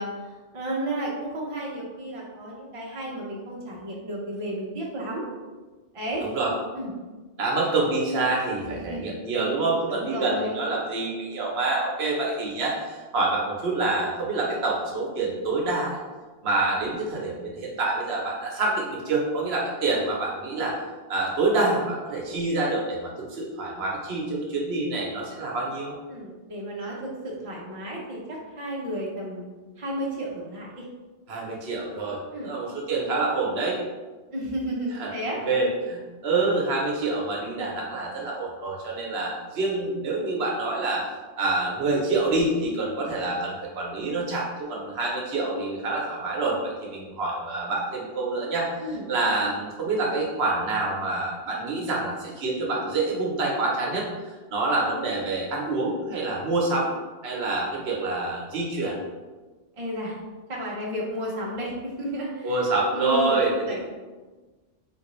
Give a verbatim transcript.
Ờ, nên là cũng không hay, nhiều khi là có những cái hay mà mình không trải nghiệm được thì về mình tiếc lắm. Đúng Đấy. rồi. Ừm. Đã mất công đi xa thì phải trải nghiệm nhiều, đúng không? Chứ còn Đúng đi gần thì rồi. nói làm gì, mình hiểu mà. Ô kê, vậy thì nhá, hỏi bạn một chút là không biết là cái tổng số tiền tối đa đấy, mà đến cái thời điểm đến hiện tại bây giờ bạn đã xác định được chưa? Có nghĩa là cái tiền mà bạn nghĩ là, à, tối đa bạn có thể chi ra được để mà thực sự thoải mái chi cho cái chuyến đi này nó sẽ là bao nhiêu? Ừm, để mà nói thực sự thoải mái thì chắc hai người tầm hai mươi triệu đổ lại đi. hai mươi triệu rồi, cũng Ừm. là một số tiền khá là ổn đấy. Thế Ô á? kê. Ừ, hai mươi triệu mà đi Đà Nẵng là rất là ổn rồi, cho nên là riêng nếu như bạn nói là, à, mười triệu đi thì còn có thể là cần phải quản lý nó chặt, chứ còn hai mươi triệu thì khá là thoải mái rồi. Vậy thì mình hỏi, à, bạn thêm một câu nữa nhá, Ừm. là không biết là cái khoản nào mà bạn nghĩ rằng là sẽ khiến cho bạn dễ vung tay quá trán nhất? Nó là vấn đề về ăn uống hay là mua sắm hay là cái việc là di chuyển? Ây da, chắc là cái việc mua sắm đây. Mua sắm, rồi, Ừm, thế thì tại